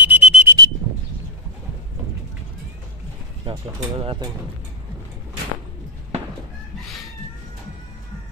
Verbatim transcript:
Naklas muna natin.